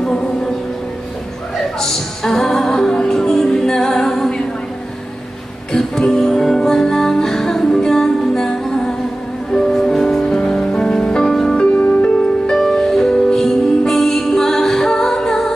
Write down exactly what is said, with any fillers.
sa akin na gabing walang hanggan na.